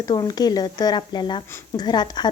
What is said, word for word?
तोंड केलं तर आपल्याला घरात